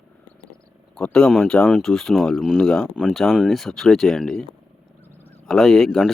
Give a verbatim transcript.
కొత్తగా మన ఛానల్ చూస్తున్న వాళ్ళు ముందుగా మన ఛానల్ని సబ్స్క్రైబ్ చేయండి. అలాగే గంట